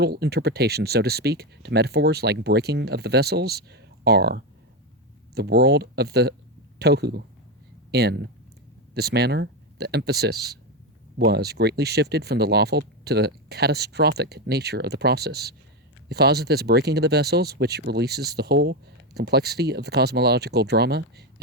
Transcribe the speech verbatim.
interpretation, so to speak, to metaphors like breaking of the vessels are the world of the tohu. In this manner, the emphasis was greatly shifted from the lawful to the catastrophic nature of the process. The cause of this breaking of the vessels, which releases the whole complexity of the cosmological drama